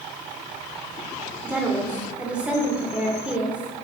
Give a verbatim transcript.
Netherlands, a descendant of Europeans,